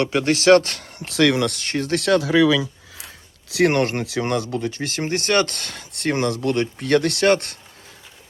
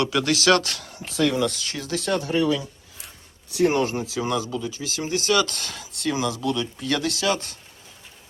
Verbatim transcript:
сто п'ятдесят, цей у нас шістдесят гривень. Ці ножниці у нас будуть вісімдесят, ці у нас будуть п'ятдесят.